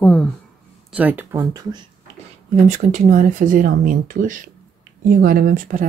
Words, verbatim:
com dezoito pontos. E vamos continuar a fazer aumentos. E agora vamos parar